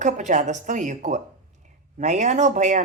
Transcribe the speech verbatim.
దుఃఖపు చాదస్తం ఎక్కువ. నయానో భయానో